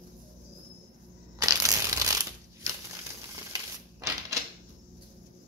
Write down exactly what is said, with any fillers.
(no speech)